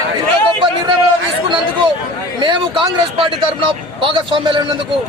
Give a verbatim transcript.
ఇంత గొప్ప నిర్ణయం తీసుకున్నందుకు మేము కాంగ్రెస్ పార్టీ తరఫున భాగస్వామ్యాలు ఉన్నందుకు